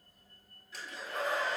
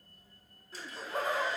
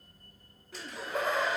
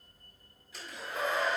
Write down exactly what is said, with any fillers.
(no speech)